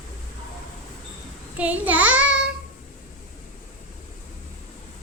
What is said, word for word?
Tenda.